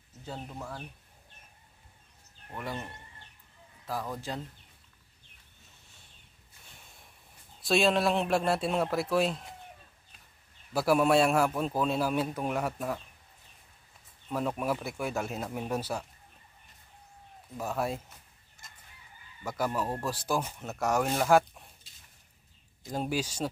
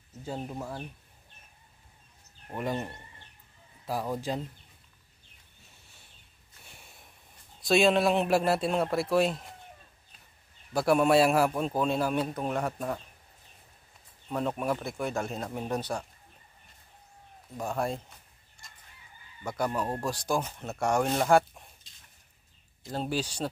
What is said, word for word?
dyan dumaan. Walang tao dyan. So yun na lang ang vlog natin mga parikoy. Baka mamayang hapon kunin namin tong lahat na manok mga parikoy, dalhin namin doon sa bahay. Baka maubos to, nakawin lahat. Ilang beses na